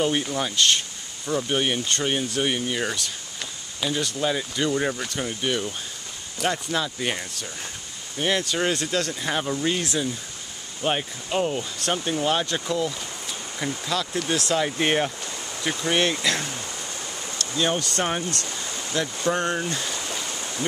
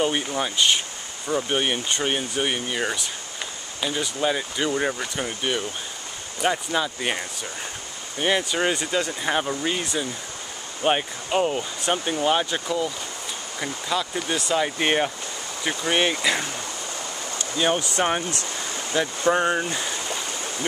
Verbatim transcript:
Go eat lunch for a billion, trillion, zillion years and just let it do whatever it's going to do. That's not the answer. The answer is it doesn't have a reason like, oh, something logical concocted this idea to create, you know, suns that burn